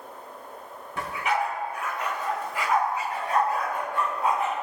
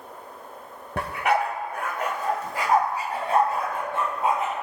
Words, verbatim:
(no speech)